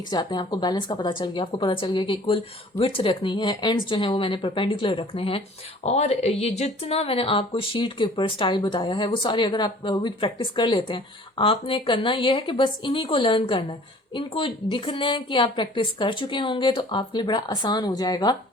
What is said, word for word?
जाते हैं, आपको बैलेंस का पता चल गया, आपको पता चल गया कि इक्वल विड्थ रखनी है, एंड्स जो है वो मैंने परपेंडिकुलर रखने हैं। और ये जितना मैंने आपको शीट के ऊपर स्टाइल बताया है वो सारे अगर आप विद प्रैक्टिस कर लेते हैं, आपने करना यह है कि बस इन्हीं को लर्न करना है, इनको दिखना है कि आप प्रैक्टिस कर चुके होंगे तो आपके लिए बड़ा आसान हो जाएगा